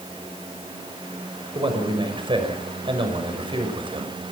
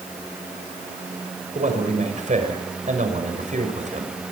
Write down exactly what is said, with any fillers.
The weather remained fair, and no one interfered with him.